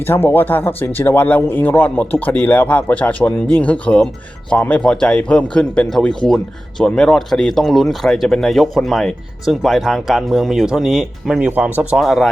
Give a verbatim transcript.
ทั้งบอกว่าถ้าทักษิณชินวัตรและอุ๊งอิ๊งรอดหมดทุกคดีแล้วภาคประชาชนยิ่งฮึกเหิมความไม่พอใจเพิ่มขึ้นเป็นทวีคูณส่วนไม่รอดคดีต้องลุ้นใครจะเป็นนายกคนใหม่ซึ่งปลายทางการเมืองมีอยู่เท่านี้ไม่มีความซับซ้อนอะไร